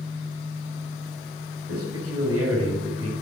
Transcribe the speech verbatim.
This peculiarity would be